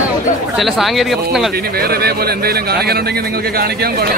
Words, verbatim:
ചില സാങ്കേതിക പ്രശ്നങ്ങൾ. ഇനി വേറെ ഇതേപോലെ എന്തെങ്കിലും കാണിക്കാനുണ്ടെങ്കിൽ നിങ്ങൾക്ക് കാണിക്കാൻ